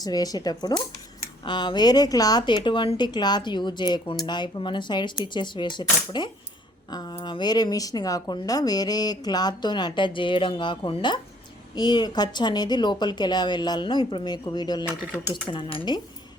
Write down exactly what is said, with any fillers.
వేసేటప్పుడు వేరే క్లాత్ ఎటువంటి క్లాత్ యూజ్ చేయకుండా ఇప్పుడు మనం సైడ్ స్టిచెస్ వేసేటప్పుడే వేరే మిషన్ కాకుండా వేరే క్లాత్తో అటాచ్ చేయడం కాకుండా ఈ ఖర్చు అనేది లోపలికి ఎలా వెళ్ళాలనో ఇప్పుడు మీకు వీడియోలో అయితే చూపిస్తున్నానండి.